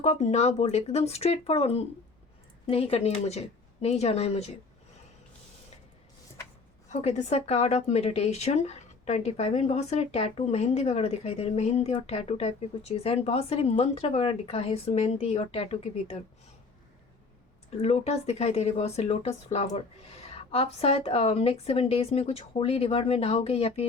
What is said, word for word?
को आप ना बोले, एकदम स्ट्रेट फॉरवर्ड, नहीं करनी है मुझे, नहीं जाना है मुझे। Okay, this is a card of meditation twenty five and बहुत सारे टैटू, मेहंदी वगैरह दिखाई दे रहे हैं, मेहंदी और टैटू टाइप की कुछ चीज़ है एंड बहुत सारे मंत्र वगैरह लिखा है इस मेहंदी और टैटू के भीतर। लोटस दिखाई दे रहे, बहुत से लोटस फ्लावर। आप शायद नेक्स्ट सेवन डेज में कुछ होली रिवर में नहाओगे या फिर